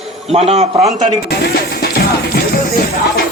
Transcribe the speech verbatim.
మన ప్రాంతానికి